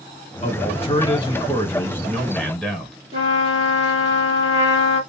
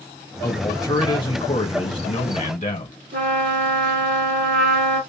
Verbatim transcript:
Of alternatives and cordials no man doubt.